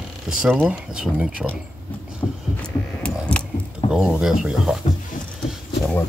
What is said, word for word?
The silver is for neutral. Um, the gold over there is for your heart. So I'm going